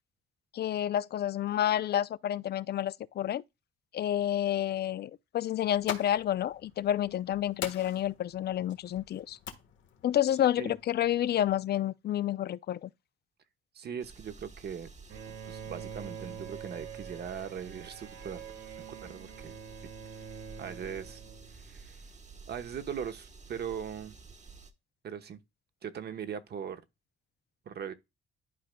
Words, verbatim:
que las cosas malas o aparentemente malas que ocurren, eh, pues enseñan siempre algo, ¿no? Y te permiten también crecer a nivel personal en muchos sentidos. Entonces, no, yo creo Sí, que reviviría más bien mi mejor recuerdo. sí, es que yo creo que, pues básicamente yo creo que nadie quisiera revivir su peor recuerdo porque sí, a veces, a veces es doloroso, pero, pero sí, yo también me iría por, por revivir.